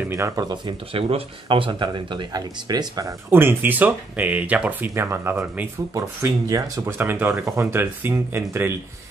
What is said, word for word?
terminar por doscientos euros. Vamos a entrar dentro de AliExpress para un inciso. Eh, ya por fin me han mandado el Meizu, por fin ya. Supuestamente lo recojo entre el, entre el